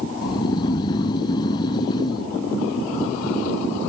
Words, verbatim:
(no speech)